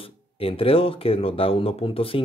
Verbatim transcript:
entre dos, que nos da uno punto cinco.